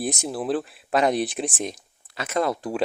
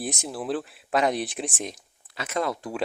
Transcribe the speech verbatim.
e esse número pararia de crescer. Àquela altura,